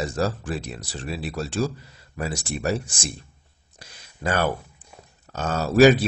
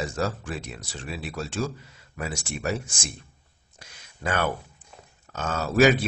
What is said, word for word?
as the gradient. So gradient equal to minus t by c. Now uh, we are given